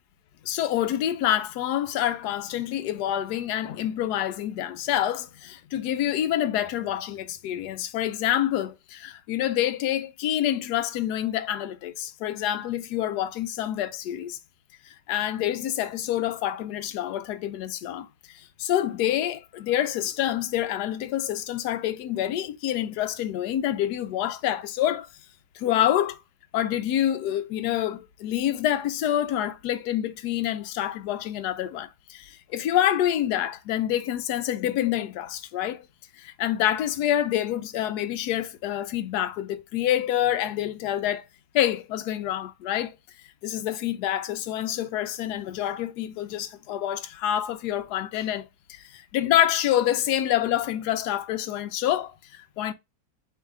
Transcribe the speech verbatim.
So, O T T platforms are constantly evolving and improvising themselves to give you even a better watching experience. For example, you know, they take keen interest in knowing the analytics. For example, if you are watching some web series and there is this episode of forty minutes long or thirty minutes long, so they their systems, their analytical systems are taking very keen interest in knowing that did you watch the episode throughout, or did you uh, you know leave the episode or clicked in between and started watching another one. If you are doing that, then they can sense a dip in the interest, right? And that is where they would uh, maybe share uh, feedback with the creator, and they'll tell that, hey, what's going wrong, right? This is the feedback. So so and so person and majority of people just have uh, watched half of your content and did not show the same level of interest after so and so point.